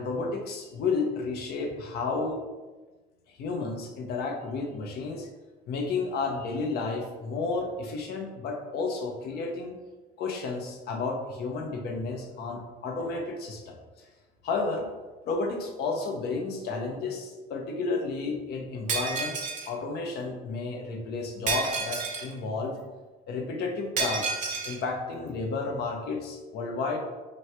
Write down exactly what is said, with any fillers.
Robotics will reshape how humans interact with machines, making our daily life more efficient but also creating questions about human dependence on automated systems. However, robotics also brings challenges, particularly in employment. Automation may replace jobs that involve repetitive tasks, impacting labor markets worldwide.